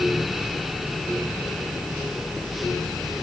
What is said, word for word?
(no speech)